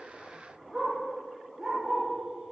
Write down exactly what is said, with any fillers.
(no speech)